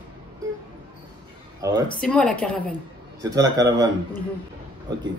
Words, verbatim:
Ah ouais? C'est moi la caravane. C'est toi la caravane? Mm-hmm. Ok.